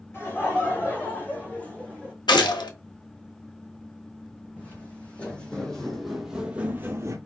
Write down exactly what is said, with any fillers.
(no speech)